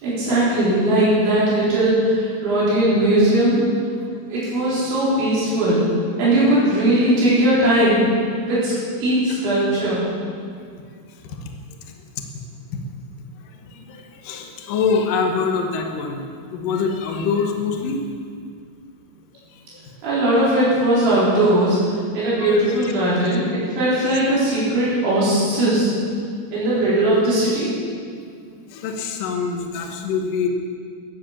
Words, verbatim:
Exactly, like that little Rhodian museum. It was so peaceful, and you could really take your time with s- each sculpture. Oh, I've heard of that one. Was it outdoors mostly? A lot of it was outdoors in a beautiful garden. It felt like a secret oasis in the middle of the city. That sounds absolutely